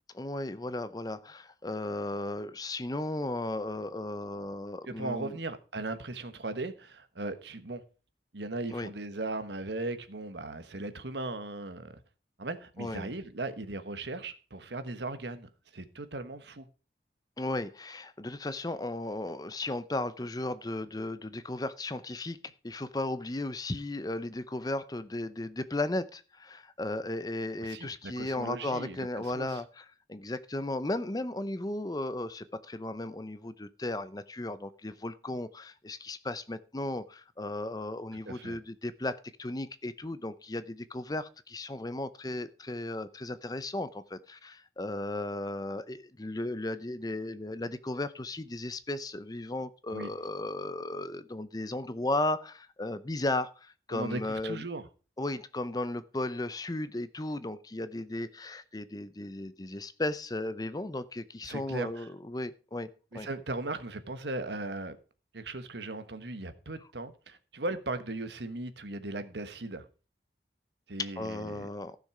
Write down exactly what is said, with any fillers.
Ouais, voilà, voilà. Heu, sinon, heu heu heu, Et pour en mmh, revenir à l'impression trois D, heu, tu bon, il y en a, ils font oui, des armes avec, bon, bah, c'est l'être humain, hein, heu, normal, mais ils ouais, arrivent, là, il y a des recherches pour faire des organes. C'est totalement fou. oui. De toute façon, on si on parle toujours de de de découvertes scientifiques, il faut pas oublier aussi, heu, les découvertes des des des planètes. Heu et et et tout Aussi, ce la qui est en rapport cosmologie, avec le le voilà, cosmos. exactement. Même même au niveau, heu heu, c'est pas très loin, même au niveau de terre et nature, donc les volcans et ce qui se passe maintenant, heu heu, au Tout à niveau de fait. de des plaques tectoniques et tout, donc il y a des découvertes qui sont vraiment très très, heu, très intéressantes, en fait. Heu et le la dé les la la découverte aussi des espèces vivantes, Oui, heu, dans des endroits, heu, bizarres on en comme, découvre heu toujours. oui, comme dans le pôle sud et tout, donc il y a des des des des des des espèces, heu, vivantes donc heu, qui C'est sont, clair. heu oui, oui, Mais oui. ça ta remarque me fait penser à quelque chose que j'ai entendu il y a peu de temps. Tu vois le parc de Yosemite où il y a des lacs d'acide? C'est Heu,